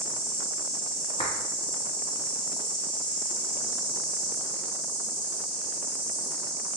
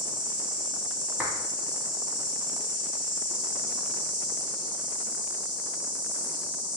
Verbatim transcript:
(no speech)